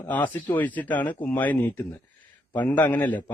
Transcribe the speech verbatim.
Acid ഒഴിച്ചിട്ടാണ് കുമ്മായി നീറ്റുന്നത്. പണ്ട് അങ്ങനെയല്ലേ.